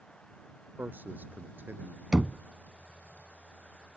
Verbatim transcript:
Curses continue.